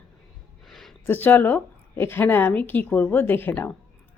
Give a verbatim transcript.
তো চলো এখানে আমি কি করব দেখে নাও।